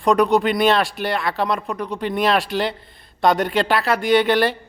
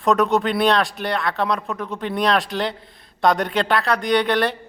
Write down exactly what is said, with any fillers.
photocopy নিয়ে আসলে, আকামার photocopy নিয়ে আসলে তাদেরকে টাকা দিয়ে গেলে